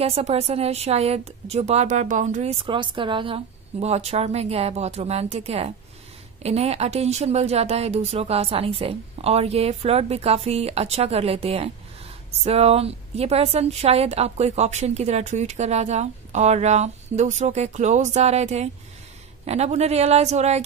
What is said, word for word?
कैसा पर्सन है, शायद जो बार बार बाउंड्रीज क्रॉस कर रहा था, बहुत चार्मिंग है, बहुत रोमांटिक है, इन्हें अटेंशन मिल जाता है दूसरों का आसानी से और ये फ्लर्ट भी काफी अच्छा कर लेते हैं। सो so, ये पर्सन शायद आपको एक ऑप्शन की तरह ट्रीट कर रहा था और uh, दूसरों के क्लोज आ रहे थे एंड अब उन्हें रियलाइज हो रहा है